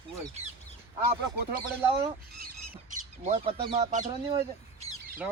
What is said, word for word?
આ આપણે કોથળો પડે લાવો મોય પતંગ પાથરો નહીં હોય